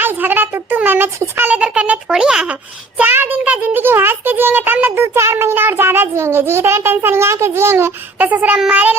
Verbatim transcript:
झगड़ा तू तू मैं मैं छिछा लेकर करने थोड़ी आया है। चार दिन का जिंदगी हंस के जिएंगे तब ना दो चार महीना और ज्यादा जिएंगे जी। इतना टेंशन यहाँ के जिएंगे तो ससुरा मारे